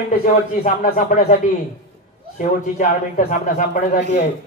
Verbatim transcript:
शेवटची सामना संपण्यासाठी शेवटची चार मिनिटं सामना संपण्यासाठी आहे.